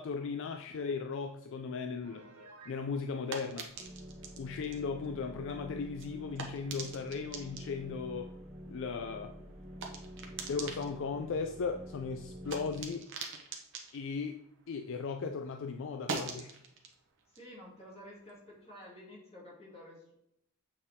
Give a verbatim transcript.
rinascere il rock, secondo me, nel, nella musica moderna, uscendo appunto da un programma televisivo, vincendo Sanremo, vincendo la, l'Eurosong Contest, sono esplosi e, e il rock è tornato di moda. Quindi. Sì, non te lo saresti aspettato, cioè, all'inizio, capito,